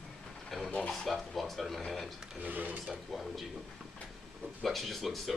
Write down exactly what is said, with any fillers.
And my mom slapped the box out of my hand, and the girl was like, why would you? Like, she just looked so